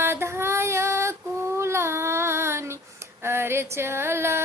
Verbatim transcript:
धाय कुलानी अरे चल